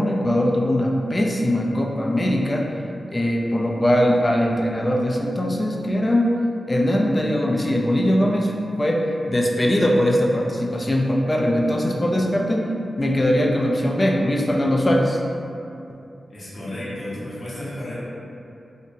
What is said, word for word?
Ecuador tuvo una pésima Copa América, eh, por lo cual al entrenador de ese entonces, que era Hernán Darío Gómez, sí, el Bolillo Gómez, fue despedido por esta participación paupérrima. Entonces, por descarte, me quedaría con la opción B, Luis Fernando Suárez. Es correcto, tu respuesta es correcta.